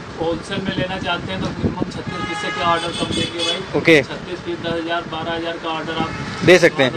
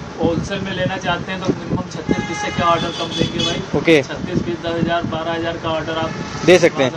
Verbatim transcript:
Wholesale में लेना चाहते हैं तो मिनिमम छत्तीस पीस से क्या ऑर्डर कम देंगे भाई। ओके, छत्तीस पीस दस हजार बारह हजार का ऑर्डर आप दे सकते हैं।